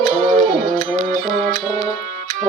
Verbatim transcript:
(no speech)